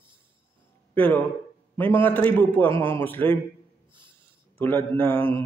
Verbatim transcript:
Pero may mga tribo po ang mga Muslim tulad ng